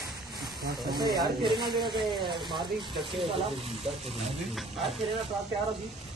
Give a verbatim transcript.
यार खेलना गिरा मार दी आज खेलना प्राप्त यार अभी